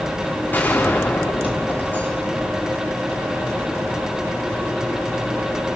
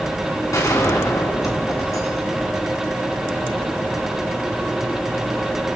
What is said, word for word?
(no speech)